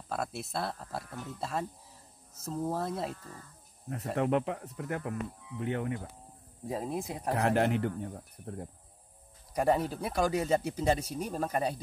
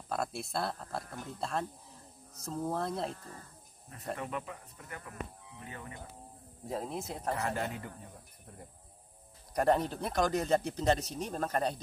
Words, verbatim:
aparat desa, aparat pemerintahan, semuanya itu. Nah, setahu Bapak seperti apa beliau ini, Pak? Beliau ini saya tahu keadaan saya, hidupnya, Pak, seperti apa? Keadaan hidupnya kalau dilihat dipindah di sini memang keadaan hidup